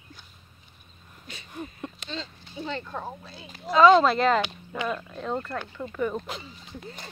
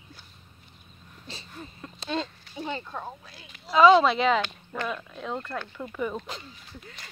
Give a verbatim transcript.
It might crawl away. Oh my god. Uh, it looks like poo poo.